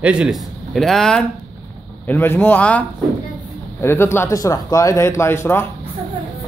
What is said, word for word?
اجلس. الآن المجموعة اللي تطلع تشرح، قائد هيطلع يشرح.